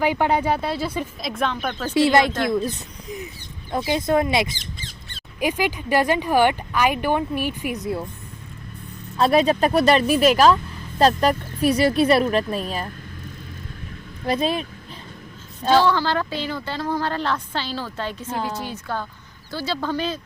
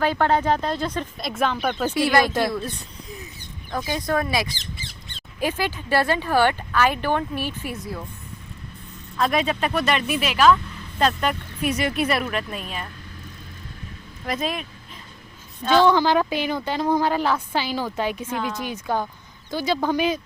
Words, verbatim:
Y पढ़ा जाता है जो सिर्फ एग्जाम पर्पस के लिए होता है। Okay, so next, if it doesn't hurt I don't need physio. अगर जब तक वो दर्द नहीं देगा तब तक फिजियो की ज़रूरत नहीं है। वैसे जो आ, हमारा पेन होता है ना वो हमारा लास्ट साइन होता है किसी हाँ. भी चीज़ का। तो जब हमें